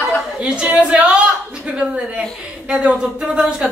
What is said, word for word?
一緒ですよということでね、いやでもとっても楽しかった。